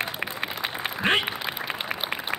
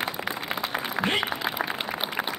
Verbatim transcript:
礼。